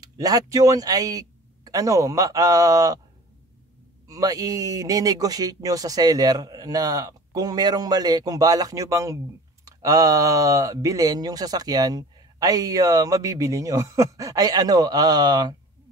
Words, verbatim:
lahat yun ay ano, ma, uh, mai-negotiate nyo sa seller na kung merong mali, kung balak nyo pang uh, bilhin yung sasakyan, ay uh, mabibili nyo. ay ano, uh,